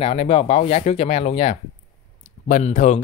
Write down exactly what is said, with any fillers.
nào anh em biết không, báo giá trước cho mấy anh luôn nha. Bình thường